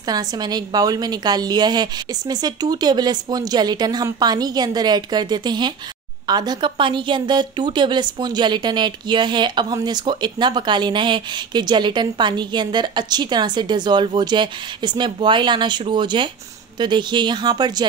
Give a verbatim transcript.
इस तरह से मैंने एक बाउल में निकाल लिया है। इसमें से टू टेबल स्पून जेलेटिन हम पानी के अंदर ऐड कर देते हैं। आधा कप पानी के अंदर to table spoon gelatin add किया है। अब हमने इसको इतना पका लेना है कि जेलेटिन पानी के अंदर अच्छी तरह से डिज़ोल्व हो जाए, इसमें बॉयल आना शुरू हो जाए। तो देखिए यहाँ पर